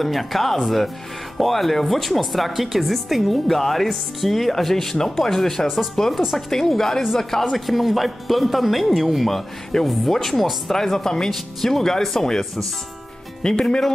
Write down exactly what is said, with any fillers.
da minha casa, olha, eu vou te mostrar aqui que existem lugares que a gente não pode deixar essas plantas, só que tem lugares da casa que não vai planta nenhuma. Eu vou te mostrar exatamente que lugares são esses. Em primeiro